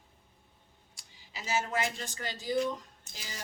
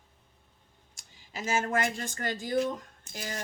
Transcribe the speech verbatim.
And then what I'm just going to do is